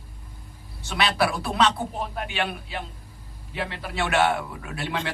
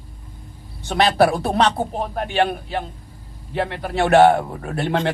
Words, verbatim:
semeter untuk maku pohon tadi yang yang diameternya udah udah lima meter